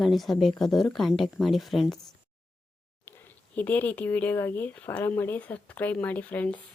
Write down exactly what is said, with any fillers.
ಕಾಣಿಸಬೇಕಾದವರು contact ಮಾಡಿ friends. ಇದೇ ರೀತಿ ವಿಡಿಯೋಗಾಗಿ ಫಾಲೋ ಮಾಡಿ, ಸಬ್ಸ್ಕ್ರೈಬ್ ಮಾಡಿ ಫ್ರೆಂಡ್ಸ್.